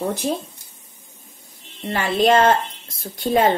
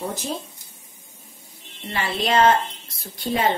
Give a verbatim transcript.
होची नालिया सुखिला